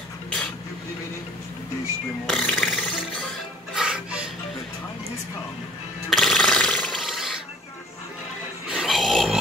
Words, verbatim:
The time has come to